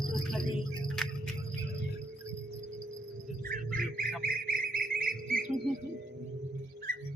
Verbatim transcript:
มาดี